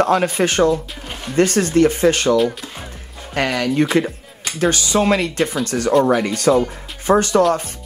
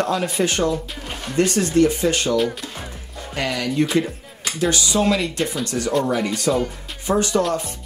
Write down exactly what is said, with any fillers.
The unofficial, this is the official, and you could, there's so many differences already. So first off,